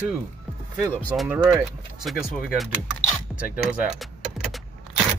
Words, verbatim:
two Phillips on the right. So guess what we got to do? Take those out.